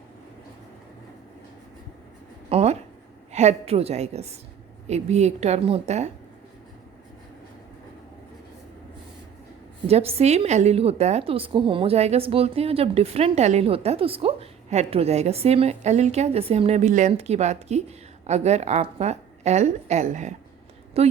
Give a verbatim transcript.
और हेट्रोजाइगस एक भी एक टर्म होता है। जब सेम एलील होता है तो उसको होमोजाइगस बोलते हैं, और जब डिफरेंट एलील होता है तो उसको हेट्रोजाइगस। सेम एलील क्या, जैसे हमने अभी लेंथ की बात की, अगर आपका एल एल है